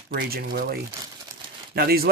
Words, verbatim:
Raging Willie. Now these